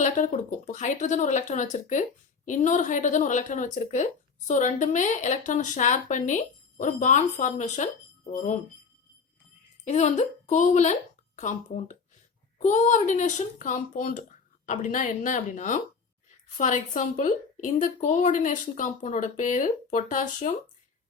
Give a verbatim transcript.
Electron கொடுக்கும். இப்போ hydrogen ஒரு எலக்ட்ரான் வச்சிருக்கு, இன்னொரு ஹைட்ரஜன் ஒரு எலக்ட்ரான் வச்சிருக்கு. ஸோ ரெண்டுமே எலக்ட்ரானை ஷேர் பண்ணி ஒரு பாண்ட் ஃபார்மேஷன் வரும். இது வந்து கோவலன்ட் காம்பவுண்ட். கோஆர்டினேஷன் காம்பவுண்ட் அப்படின்னா என்ன அப்படின்னா, ஃபார் எக்ஸாம்பிள் இந்த கோஆர்டினேஷன் காம்பவுண்டோட பேரு பொட்டாசியம்,